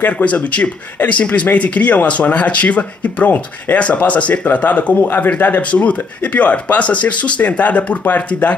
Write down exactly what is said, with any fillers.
qualquer coisa do tipo. Eles simplesmente criam a sua narrativa e pronto. Essa passa a ser tratada como a verdade absoluta. E pior, passa a ser sustentada por parte da